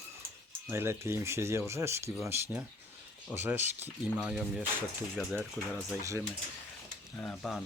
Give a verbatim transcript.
Najlepiej im się je orzeszki właśnie. Orzeszki i mają jeszcze tu w wiaderku, zaraz zajrzymy. Banan.